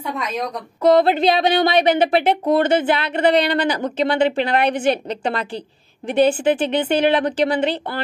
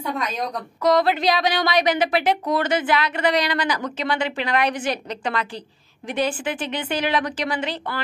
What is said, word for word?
സഭായോഗം. Covid വ്യാപനവുമായി ബന്ധപ്പെട്ട് കൂടുതൽ ജാഗ്രത വേണമെന്ന് മുഖ്യമന്ത്രി പിണറായി വിജയൻ വ്യക്തമാക്കി. വിദേശത്ത് ചികിത്സയിലുള്ള മുഖ്യമന്ത്രി